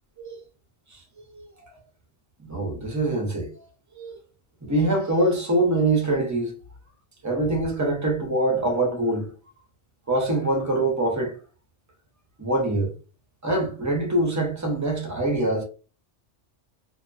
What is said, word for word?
Oh, this is insane. We have covered so many strategies. Everything is connected toward our goal, crossing one crore profit one year. I am ready to set some next ideas.